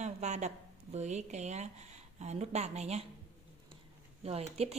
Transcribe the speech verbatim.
va đập với cái nút bạc này nhá. Rồi tiếp theo